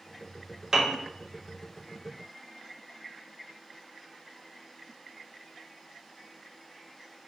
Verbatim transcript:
(no speech)